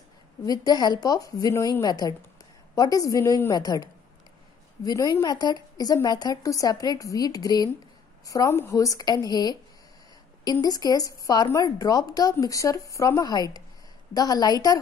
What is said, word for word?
with the help of winnowing method. What is winnowing method? Winnowing method is a method to separate wheat grain from husk and hay. In this case, farmer dropped the mixture from a height. The lighter